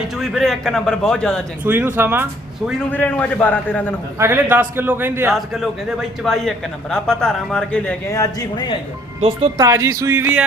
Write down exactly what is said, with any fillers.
ਚੂਈ ਵੀਰੇ ਇੱਕ ਨੰਬਰ ਬਹੁਤ ਜ਼ਿਆਦਾ ਚੰਗੀ। ਸੂਈ ਨੂੰ ਸਮਾਂ ਸੂਈ ਨੂੰ ਵੀਰੇ ਨੂੰ ਅੱਜ ਬਾਰਾਂ ਤੇਰਾਂ ਦਿਨ ਹੋ ਗਏ। ਅਗਲੇ ਦਸ ਕਿਲੋ ਕਹਿੰਦੇ ਆ। ਦਸ ਕਿਲੋ ਕਹਿੰਦੇ ਬਾਈ। ਚਵਾਈ ਇੱਕ ਨੰਬਰ। ਆਪਾਂ ਧਾਰਾਂ ਮਾਰ ਕੇ ਲੈ ਗਏ ਅੱਜ ਹੀ ਹੁਣੇ ਆਈ ਆ ਦੋਸਤੋ। ਤਾਜੀ ਸੂਈ ਵੀ ਆ।